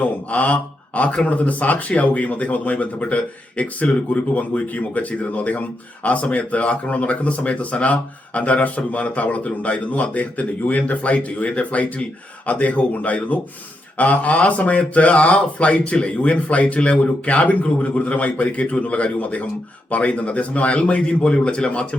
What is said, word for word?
ആ ആക്രമണത്തിന്റെ സാക്ഷിയാവുകയും അദ്ദേഹം അതുമായി ബന്ധപ്പെട്ട് എക്സിൽ ഒരു കുറിപ്പ് പങ്കുവയ്ക്കുകയും ഒക്കെ ചെയ്തിരുന്നു. അദ്ദേഹം ആ സമയത്ത് ആക്രമണം നടക്കുന്ന സമയത്ത് സന അന്താരാഷ്ട്ര വിമാനത്താവളത്തിൽ ഉണ്ടായിരുന്നു. അദ്ദേഹത്തിന്റെ യു എന്റെ ഫ്ലൈറ്റ് യു എന്റെ ഫ്ലൈറ്റിൽ അദ്ദേഹവും ഉണ്ടായിരുന്നു. ആ സമയത്ത് ആ ഫ്ലൈറ്റിലെ യു എൻ ഫ്ലൈറ്റിലെ ഒരു ക്യാബിൻ ക്രൂവിന് ഗുരുതരമായി പരിക്കേറ്റു എന്നുള്ള കാര്യവും അദ്ദേഹം പറയുന്നുണ്ട്. അതേസമയം അൽ മൈദീൻ പോലെയുള്ള ചില മാധ്യമ